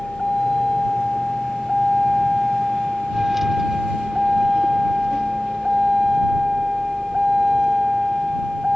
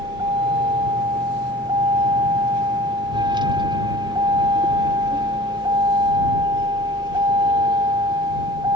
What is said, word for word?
(no speech)